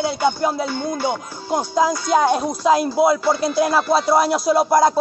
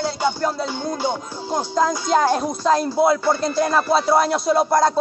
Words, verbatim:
del campeón del mundo. Constancia es Usain Bolt porque entrena cuatro años solo para